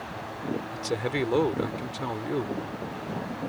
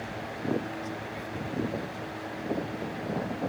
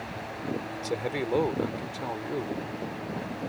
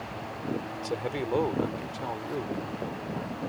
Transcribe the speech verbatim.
It's a heavy load, I can tell you.